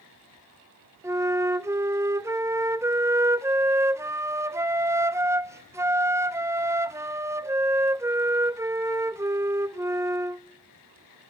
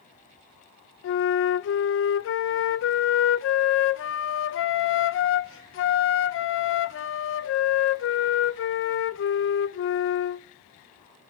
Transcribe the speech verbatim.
(no speech)